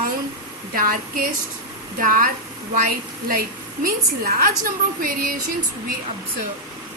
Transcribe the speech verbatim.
brown, darkest, dark, white, light means large number of variations we observe.